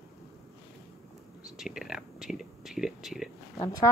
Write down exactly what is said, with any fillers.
Just cheat it out. Cheat it. Cheat it. Cheat it. I'm trying.